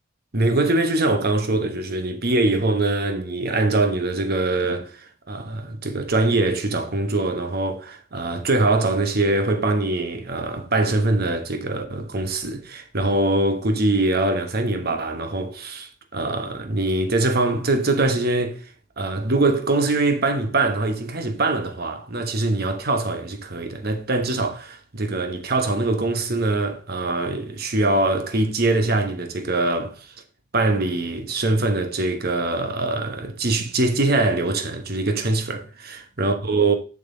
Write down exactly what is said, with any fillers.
美国这边就像我刚刚说的，就是你毕业以后呢，你按照你的这个呃这个专业去找工作，然后呃最好要找那些会帮你呃办身份的这个呃公司，然后估计也要两三年吧，然后呃你在这方这这段时间呃如果公司愿意帮你办，然后已经开始办了的话，那其实你要跳槽也是可以的，那但至少。这个你跳槽那个公司呢，呃，需要可以接得下你的这个办理身份的这个呃继续接接下来的流程，就是一个 transfer，然后